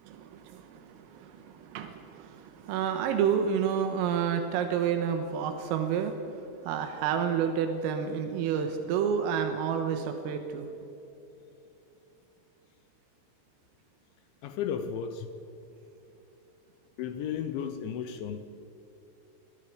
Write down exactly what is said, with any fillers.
Uh, I do, you know, uh, tucked away in a box somewhere. I haven't looked at them in years, though I'm always afraid to. Afraid of what? Revealing those emotions.